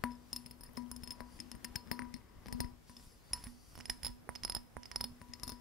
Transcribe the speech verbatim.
(no speech)